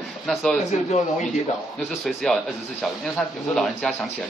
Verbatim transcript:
那时候是就容易跌倒，那就随时要二十四小时，因为他有时候老人家想起来。